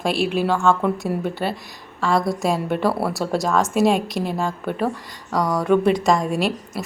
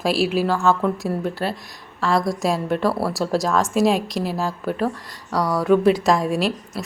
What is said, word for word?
ಅಥವಾ ಇಡ್ಲಿನೋ ಹಾಕ್ಕೊಂಡು ತಿಂದುಬಿಟ್ರೆ ಆಗುತ್ತೆ ಅಂದ್ಬಿಟ್ಟು ಒಂದು ಸ್ವಲ್ಪ ಜಾಸ್ತಿನೇ ಅಕ್ಕಿ ನೆನೆ ಹಾಕ್ಬಿಟ್ಟು ರುಬ್ಬಿಡ್ತಾ ಇದ್ದೀನಿ.